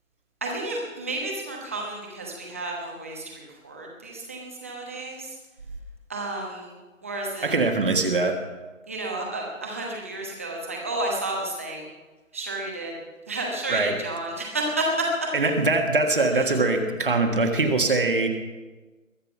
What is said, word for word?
I think it maybe it's more common because we have more ways to record these things nowadays. Um, whereas I can in, definitely see that. You know, a, a hundred years ago, it's like, oh, I saw this thing. Sure you did. sure right. you did, John. and that that's a that's a very common, like people say,